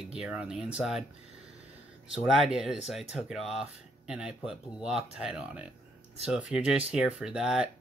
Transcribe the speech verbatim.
gear on the inside. So what I did is I took it off and I put blue Loctite on it. So if you're just here for that,